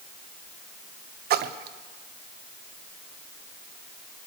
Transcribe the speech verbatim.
(no speech)